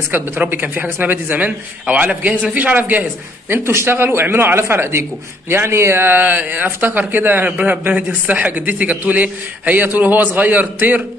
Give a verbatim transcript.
الناس كانت بتربي، كان في حاجه اسمها بادي زمان او علف جاهز، مفيش علف جاهز، انتوا اشتغلوا اعملوا علف على ايديكم. يعني افتكر كده ربنا يديها الصحه، جدتي كانت تقول ايه، هي طول وهو صغير طير